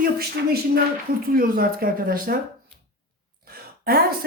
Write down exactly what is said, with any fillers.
yapıştırma işinden kurtuluyoruz artık arkadaşlar. Eğer